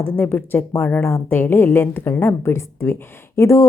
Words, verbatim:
ಅದನ್ನೇ ಬಿಟ್ಟು ಚೆಕ್ ಮಾಡೋಣ ಅಂತ ಹೇಳಿ ಲೆಂತ್ಗಳನ್ನ ಬಿಡಿಸ್ತೀವಿ. ಇದು